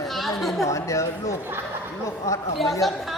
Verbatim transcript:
ไม่มีหมอนเดี๋ยวลูกลูกออดออกมาเยอะ